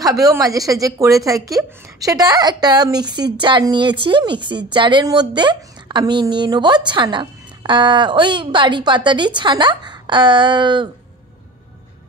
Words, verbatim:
ভাবেও মাঝে সাঝে করে থাকি। সেটা একটা মিক্সির জার নিয়েছি, মিক্সির জারের মধ্যে আমি নিয়ে নেব ছানা, ওই বাড়ি পাতারই ছানা,